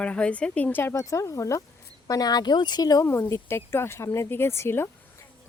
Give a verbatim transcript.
করা হয়েছে তিন চার বছর হলো, মানে আগেও ছিল মন্দিরটা, একটু সামনের দিকে ছিল,